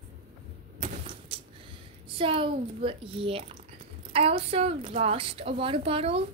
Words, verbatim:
So, yeah. I also lost a water bottle